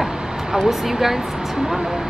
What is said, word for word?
I will see you guys tomorrow.